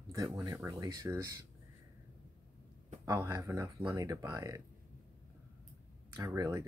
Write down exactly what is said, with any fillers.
that when it releases, I'll have enough money to buy it. I really do.